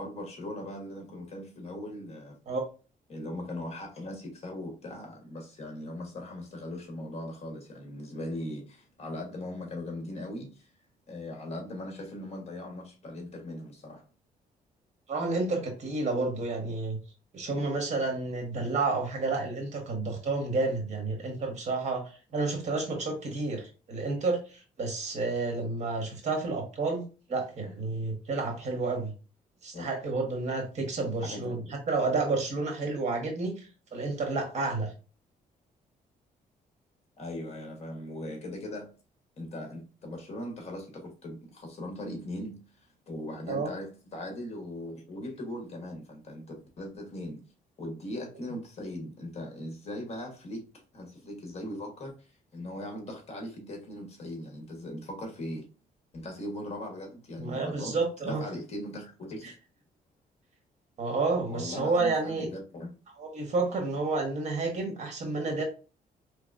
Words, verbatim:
برشلونة بقى اللي أنا كنت متابع في الأول، آه، اه اللي هم كانوا حق ناس يكسبوا وبتاع، بس يعني هم الصراحة ما استغلوش الموضوع ده خالص يعني بالنسبة لي. على قد ما هم كانوا جامدين قوي، آه، على قد ما أنا شايف إن هم ضيعوا الماتش بتاع الإنتر منهم الصراحة. صراحة الانتر كانت تقيلة برضه يعني، مش هم مثلا اتدلعوا او حاجة، لا الانتر كانت ضغطهم جامد يعني. الانتر بصراحة انا ما شفتلهاش ماتشات كتير الانتر، بس آه، لما شفتها في الابطال لا يعني بتلعب حلو قوي، تستحق برضه انها تكسب أنا برشلونة كنت حتى لو اداء برشلونة حلو وعاجبني، فالانتر لا اعلى. أيوه أيوه أنا فاهم، وكده كده أنت أنت برشلونة، أنت خلاص أنت كنت خسران فرق اتنين، وبعدين أنت اه عرفت تتعادل و... وجبت جول كمان، فأنت أنت تلاتة اتنين، والدقيقة اتنين وتسعين أنت إزاي بقى فليك هانسي فليك إزاي بيفكر إن هو يعمل ضغط عالي في الدقيقة اتنين وتسعين؟ يعني أنت إزاي بتفكر في إيه؟ أنت عايز تجيب جول رابع بجد يعني؟ ما هي خلاص بالظبط دفع اه. دقيقتين وتاخد وتكسب. اه بس والله هو العظيم حاجة يعني بجد. هو بيفكر ان هو ان انا هاجم احسن ما انا ده،